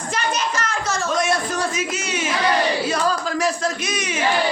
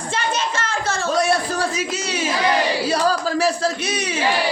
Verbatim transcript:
जय जयकार करो। बोलो यीशु मसीह की, यहोवा परमेश्वर की।